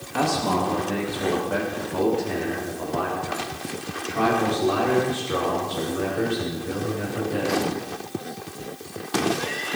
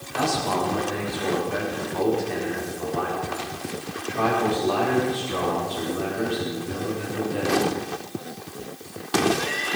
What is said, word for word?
How smaller eggs will affect the full tenor of a lifetime. Trifles lighter than straws are levers in the building of a day.